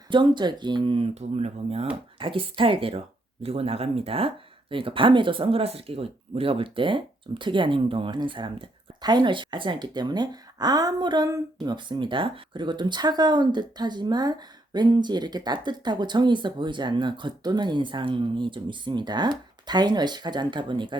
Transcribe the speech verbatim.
부정적인 부분을 보면 자기 스타일대로 밀고 나갑니다. 그러니까 밤에도 선글라스를 끼고 우리가 볼 때 좀 특이한 행동을 하는 사람들, 타인을 하지 않기 때문에 아무런 힘이 없습니다. 그리고 좀 차가운 듯하지만 왠지 이렇게 따뜻하고 정이 있어 보이지 않는 겉도는 인상이 좀 있습니다. 타인을 의식하지 않다 보니까